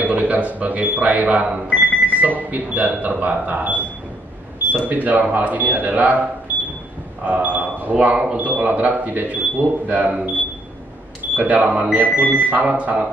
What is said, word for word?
Dikategorikan sebagai perairan sempit dan terbatas. Sempit dalam hal ini adalah uh, ruang untuk olah gerak tidak cukup dan kedalamannya pun sangat-sangat